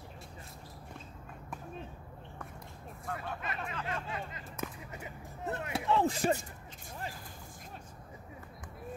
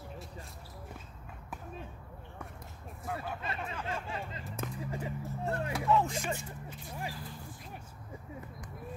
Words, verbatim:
Oh shit!